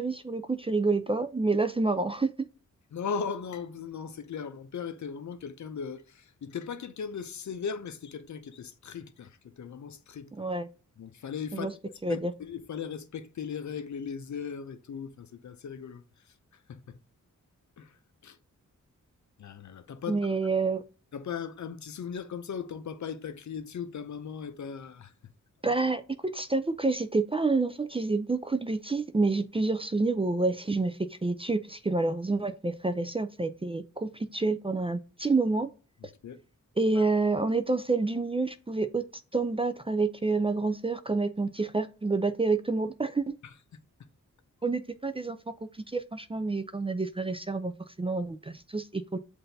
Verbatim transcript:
Oui, sur le coup, tu rigolais pas, mais là, c'est marrant. Non, non, non, c'est clair. Mon père était vraiment quelqu'un de. Il n'était pas quelqu'un de sévère, mais c'était quelqu'un qui était strict, hein, qui était vraiment strict. Ouais, Donc il fallait, il je vois fallait ce que tu veux dire. respecter, il fallait respecter les règles et les heures et tout. Enfin, c'était assez rigolo. Ah là là, T'as pas, t'as Mais euh, t'as pas un, un petit souvenir comme ça où ton papa il t'a crié dessus ou ta maman et t'a. bah, écoute, je t'avoue que j'étais pas un enfant qui faisait beaucoup de bêtises, mais j'ai plusieurs souvenirs où, ouais, si je me fais crier dessus, parce que malheureusement, avec mes frères et sœurs, ça a été conflictuel pendant un petit moment. Ok. Et euh, en étant celle du milieu, je pouvais autant me battre avec euh, ma grande sœur comme avec mon petit frère. Je me battais avec tout le monde. On n'était pas des enfants compliqués, franchement, mais quand on a des frères et sœurs, bon, forcément, on nous passe tous. Et pour